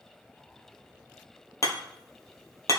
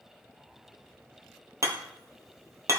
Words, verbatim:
(no speech)